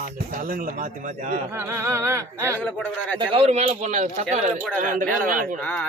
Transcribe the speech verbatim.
அந்த தலங்களை மாத்தி மாத்தி கவுரு மேல போடாது, அந்த கவுரு மேல போடாது.